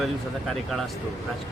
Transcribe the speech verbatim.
दिवसाचा कार्यकाळ असतो.